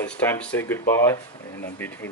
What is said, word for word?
It's time to say goodbye in a beautiful